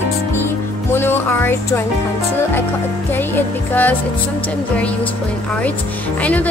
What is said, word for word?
It's the Mono Art drawing pencil. I carry it because it's sometimes very useful in arts. I know that